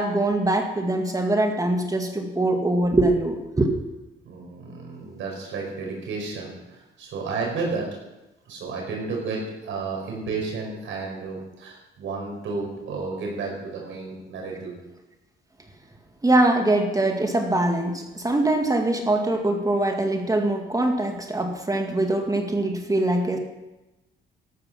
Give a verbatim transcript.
I've gone back to them several times just to pour over the load. Mm, that's like dedication. So I admit that. So I tend to get uh, impatient and uh, want to uh, get back to the main narrative. Yeah, I get that. It's a balance. Sometimes I wish author could provide a little more context up front without making it feel like a